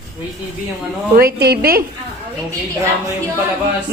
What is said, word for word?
Way T V yung ano? Way T V? Yung K-drama yung palabas.